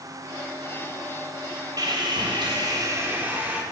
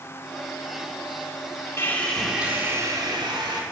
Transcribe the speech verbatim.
(no speech)